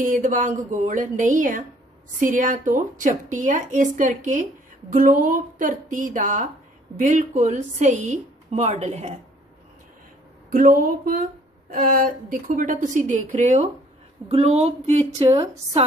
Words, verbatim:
ਸਫੇਦ ਵਾਂਗ ਗੋਲ ਨਹੀਂ ਆ, ਸਿਰਿਆਂ ਤੋਂ ਚਪਟੀ ਆ, ਇਸ ਕਰਕੇ ਗਲੋਬ ਧਰਤੀ ਦਾ ਬਿਲਕੁਲ ਸਹੀ मॉडल है। ग्लोब देखो बेटा तुसी देख रहे हो, ग्लोब विच